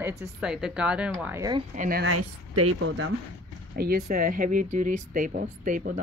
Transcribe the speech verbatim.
It's just like the garden wire, and then I staple them. I use a heavy duty staple, staple them.